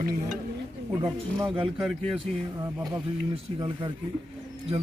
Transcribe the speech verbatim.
ਉਹ ਡਾਕਟਰ ਨਾਲ ਗੱਲ ਕਰਕੇ ਅਸੀਂ ਬਾਬਾ ਫਰੀਦ ਯੂਨੀਵਰਸਿਟੀ ਗੱਲ ਕਰਕੇ